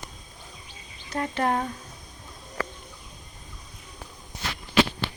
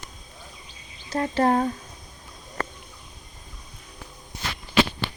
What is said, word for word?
Tata.